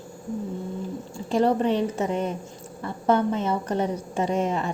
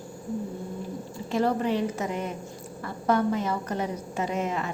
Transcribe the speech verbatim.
ಕೆಲವೊಬ್ರು ಹೇಳ್ತಾರೆ, ಅಪ್ಪ ಅಮ್ಮ ಯಾವ ಕಲರ್ ಇರ್ತಾರೆ